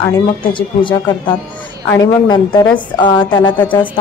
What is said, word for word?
आणि मग त्याची पूजा करतात आणि मग नंतरच त्याला त्याच्या